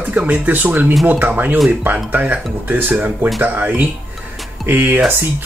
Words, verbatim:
prácticamente son el mismo tamaño de pantalla, como ustedes se dan cuenta ahí. Eh, así